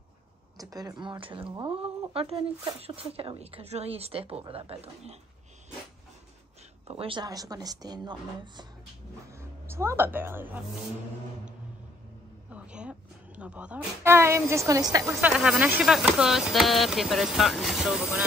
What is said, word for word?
To put it more to the wall, or do I need to actually take it away? Because really you step over that bit, don't you? But where's it actually going to stay and not move? It's a little bit better like that. Okay, no bother. I'm just going to stick with it. I have an issue with it because the paper is cutting, so we're going to